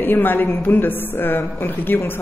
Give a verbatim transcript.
ehemaligen Bundes- und Regierungshauptmann